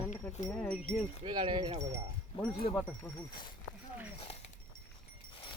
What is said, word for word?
మనుషులే బతక